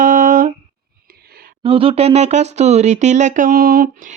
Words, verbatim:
నుదుటన కస్తూరి తిలకం